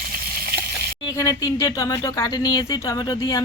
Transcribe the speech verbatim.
এখানে তিনটে টমেটো কাটে নিয়েছি, টমেটো দিয়ে